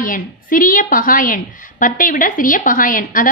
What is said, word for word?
எண் சிறிய பகா எண் பத்தை விட சிறிய பகா எண்.